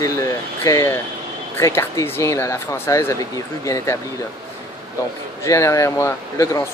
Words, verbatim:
style très, très cartésien, là, la française, avec des rues bien établies, là. Donc, j'ai derrière moi le Grand